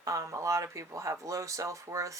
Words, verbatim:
Um, a lot of people have low self-worth,